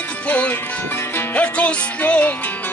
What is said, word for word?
Poi è con